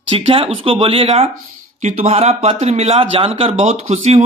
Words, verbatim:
ठीक है। उसको बोलिएगा कि तुम्हारा पत्र मिला, जानकर बहुत खुशी हुई।